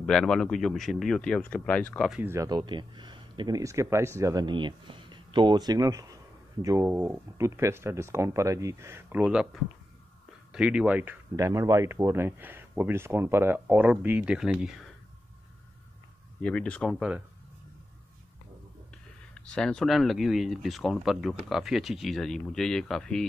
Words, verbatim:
Brand वालों की जो मशीनरी होती है उसके प्राइस काफ़ी ज़्यादा होते हैं, लेकिन इसके प्राइस ज़्यादा नहीं है। तो सिग्नल जो टूथपेस्ट है डिस्काउंट पर है जी। Close up three D white, diamond white बोल रहे हैं, वो भी डिस्काउंट पर है। ओरल बी देख लें जी, ये भी डिस्काउंट पर है। सेंसोडाइन लगी हुई है जी डिस्काउंट पर, जो कि काफ़ी अच्छी चीज़ है जी। मुझे ये काफ़ी